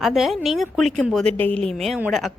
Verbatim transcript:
அதை நீங்கள் குளிக்கும்போது டெய்லியுமே உங்களோட